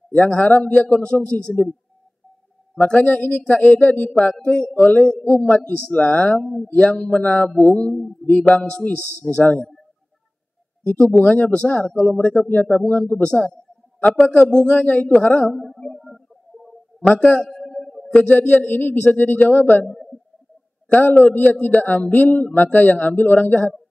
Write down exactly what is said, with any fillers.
Yang haram dia konsumsi sendiri. Makanya ini kaidah dipakai oleh umat Islam yang menabung di bank Swiss misalnya. Itu bunganya besar. Kalau mereka punya tabungan itu besar. Apakah bunganya itu haram? Maka kejadian ini bisa jadi jawaban. Kalau dia tidak ambil, maka yang ambil orang jahat.